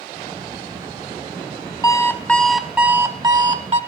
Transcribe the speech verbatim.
(no speech)